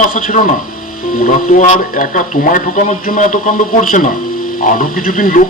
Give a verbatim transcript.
আশা ছিল না। ওরা তো আর একা তোমায় ঠকানোর জন্য এত কাণ্ড করছে না, আরো কিছুদিন লোক